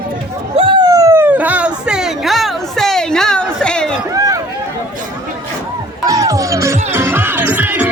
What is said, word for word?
Woo! Housing, housing, housing.